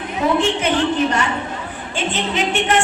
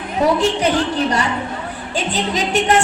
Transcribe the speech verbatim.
होगी कहीं की बात। एक एक व्यक्ति का